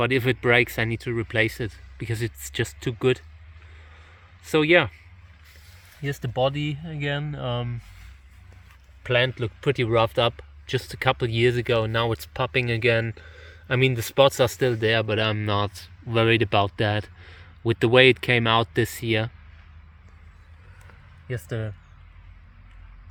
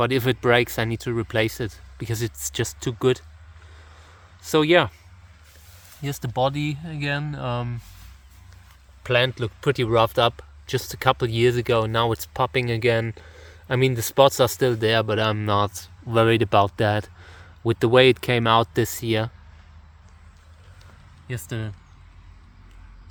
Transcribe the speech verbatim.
but if it breaks I need to replace it because it's just too good. So yeah, here's the body again. Um, plant looked pretty roughed up just a couple years ago. Now it's popping again. I mean, the spots are still there, but I'm not worried about that with the way it came out this year. Here's the